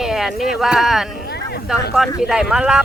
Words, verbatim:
นี่ว่าตอนก่อนที่ได้มารับ